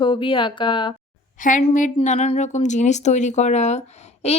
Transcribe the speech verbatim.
ছবি আঁকা, হ্যান্ডমেড নানান রকম জিনিস তৈরি করা। এই